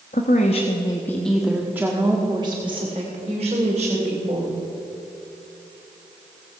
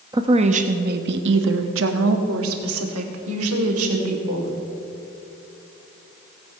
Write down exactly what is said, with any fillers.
Preparation may be either general or specific; usually it should be both.